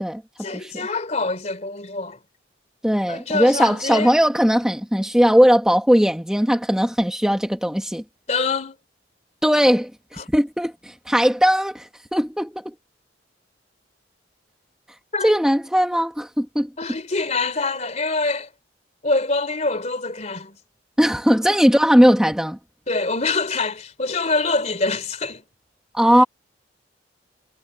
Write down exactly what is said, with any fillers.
对，他不是。在家搞一些工作。对，我觉得小小朋友可能很很需要，为了保护眼睛，他可能很需要这个东西。灯。对，台灯。这个难猜吗？挺难猜的，因为我光盯着我桌子看。所以你桌上没有台灯？对，我没有台，我是用的落地灯，所以。哦。